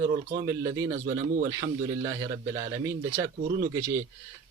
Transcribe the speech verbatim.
القوم الذين ظلموا والحمد لله رب العالمين. د چا کورونو کې چې